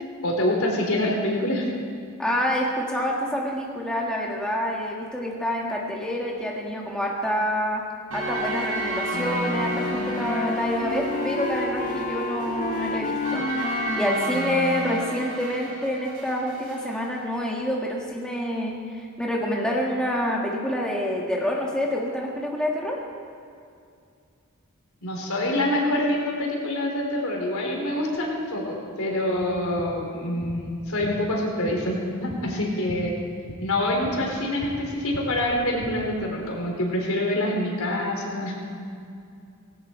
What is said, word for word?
¿O te gustan siquiera las películas? Ah, he escuchado harto esa película, la verdad, he visto que está en cartelera y que ha tenido como harta, hartas buenas recomendaciones, harta gente la, la ha ido a ver, pero la verdad es que yo no, no la he visto. Y al cine recientemente, en estas últimas semanas, no he ido, pero sí me, me recomendaron una película de terror, no sé, ¿te gustan las películas de terror? No soy la mejor viendo películas de terror, igual me gustan un poco, pero mm, soy un poco asustadiza. Así que no voy mucho al cine en específico para ver películas de terror, como que prefiero verlas en mi casa.